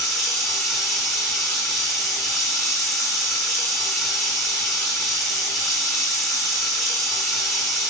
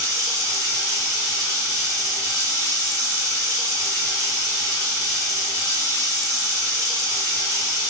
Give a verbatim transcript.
(no speech)